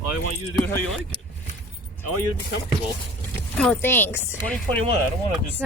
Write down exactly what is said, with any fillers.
I want you to do it how you like it. I want you to be comfortable. Oh, thanks. twenty twenty-one, I don't want to just...